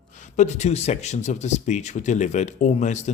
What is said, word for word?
but the two sections of the speech were delivered almost